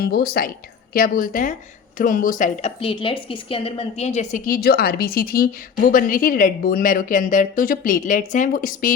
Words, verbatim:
Thrombocyte, क्या बोलते हैं, थ्रोम्बोसाइट। अब प्लेटलेट्स किसके अंदर बनती हैं, जैसे कि जो आरबीसी थी वो बन रही थी रेड बोन मैरो के अंदर, तो जो प्लेटलेट्स हैं वो स्पेस